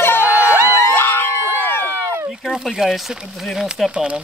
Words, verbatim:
Be careful, guys. So you don't step on them.